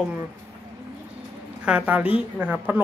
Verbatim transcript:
ลมฮาตารินะครับพัดลม